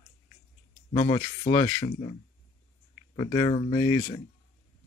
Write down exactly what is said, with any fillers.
not much flesh in them, but they're amazing.